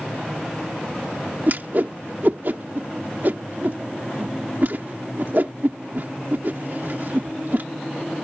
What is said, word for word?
(no speech)